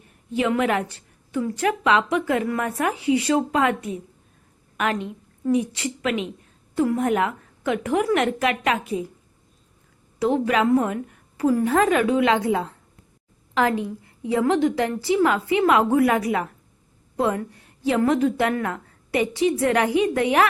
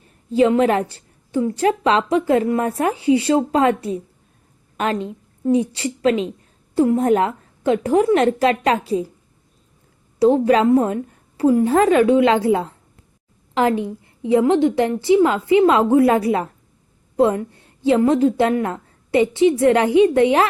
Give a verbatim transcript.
यमराज तुमच्या पापकर्माचा हिशोब पाहतील आणि निश्चितपणे तुम्हाला कठोर नरकात टाकेल. तो ब्राह्मण पुन्हा रडू लागला आणि यमदूतांची माफी मागू लागला. पण यमदूतांना त्याची जराही दया